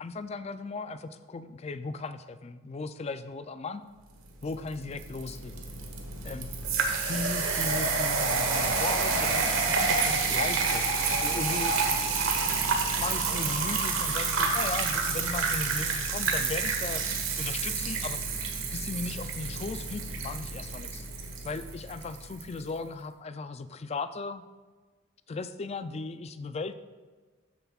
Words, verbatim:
Anfangsengagement, einfach zu gucken, okay, wo kann ich helfen? Wo ist vielleicht Not am Mann? Wo kann ich direkt losgehen? Ähm, viel, viel, mache ich mir gemütlich und denke, naja, wenn mal so eine Bewegung kommt, dann werde ich da unterstützen, aber bis sie mir nicht auf den Schoß fliegt, mache ich erstmal nichts. Weil ich einfach zu viele Sorgen habe, einfach so private Stressdinger, die ich bewältigen